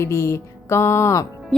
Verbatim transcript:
ดีก็